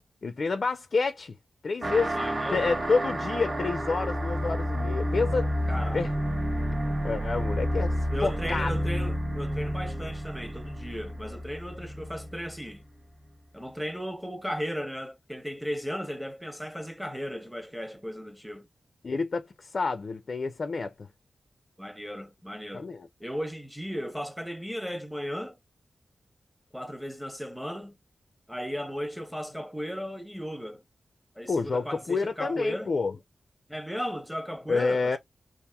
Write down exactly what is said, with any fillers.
Ele treina basquete três vezes, é, todo dia, três horas, duas horas e meia. Pensa... Cara, é, é, o moleque é eu treino, eu treino, eu treino bastante também, todo dia. Mas eu treino outras coisas, eu faço treino assim... Eu não treino como carreira, né? Porque ele tem treze anos, ele deve pensar em fazer carreira de basquete, coisa do tipo. E ele tá fixado, ele tem essa meta. Maneiro, maneiro. Meta. Eu hoje em dia, eu faço academia, né, de manhã, quatro vezes na semana. Aí à noite eu faço capoeira e yoga. Aí, pô, jogo capoeira, capoeira também, pô. É mesmo? Tu joga capoeira? É,